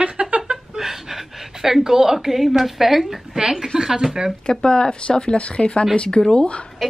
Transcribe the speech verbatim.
Fang goal, oké, okay, maar Fang? Fang? Gaat het ver. Ik heb uh, even selfie les gegeven aan deze girl. Ik